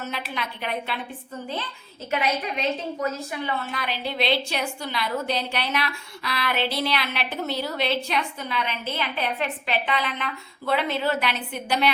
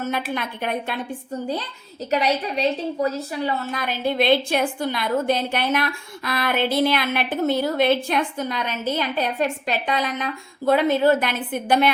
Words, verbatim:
ఉన్నట్లు నాకు ఇక్కడ కనిపిస్తుంది. ఇక్కడైతే వెయిటింగ్ పొజిషన్లో ఉన్నారండి, వెయిట్ చేస్తున్నారు, దేనికైనా రెడీనే అన్నట్టుగా మీరు వెయిట్ చేస్తున్నారండి. అంటే ఎఫర్ట్స్ పెట్టాలన్నా కూడా మీరు దానికి సిద్ధమే